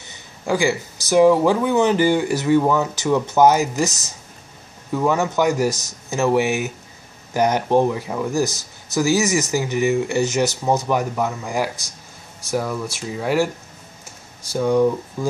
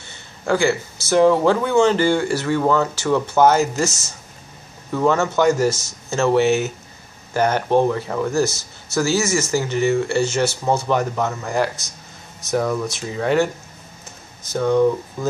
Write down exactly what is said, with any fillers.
Okay, so what we want to do is we want to apply this, we want to apply this in a way that will work out with this. So the easiest thing to do is just multiply the bottom by x. So let's rewrite it. So